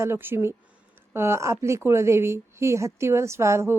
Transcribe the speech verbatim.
लक्ष्मी आपली कुळदेवी ही हत्तीवर स्वार हो